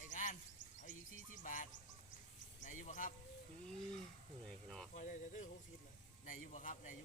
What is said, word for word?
ไอ้งานเอาอีกสี่สิบบาทได้อยู่บ่ครับอืมเหนื่อยเนาะพอได้จะได้หกสิบนะได้อยู่บ่ครับได้